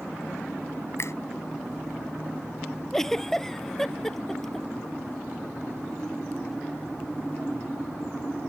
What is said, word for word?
(no speech)